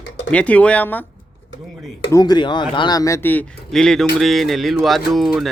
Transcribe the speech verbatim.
મેથી હોય આમાં, ડુંગળી ડુંગળી હા ધાણા મેથી, લીલી ડુંગળી ને લીલું આદુ ને